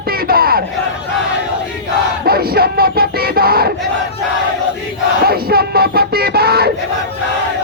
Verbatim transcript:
প্রতিবার বৈষম্য প্রতিবার বৈষম্য প্রতিবার